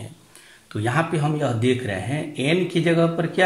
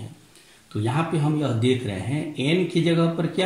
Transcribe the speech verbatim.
हैं। तो यहाँ पे हम यह देख रहे हैं n की जगह पर क्या